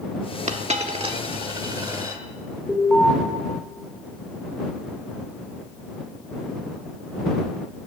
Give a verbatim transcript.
(no speech)